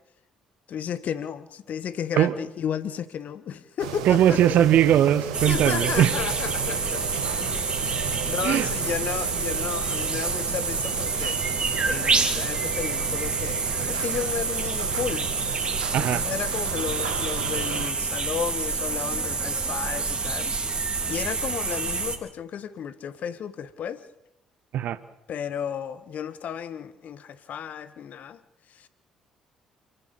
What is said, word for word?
Tú dices que no. Si te dice que es ¿Cómo, grande, igual dices que no. cómo hacías amigos? Cuéntame. No, yo no, yo no, a mí me da mucha risa porque en la época yo me acuerdo que es que yo no era un niño cool. Ajá. Era como que los, los del salón y eso hablaban del high five y tal. Y era como la misma cuestión que se convirtió en Facebook después. Ajá. Pero yo no estaba en, en high five ni nada.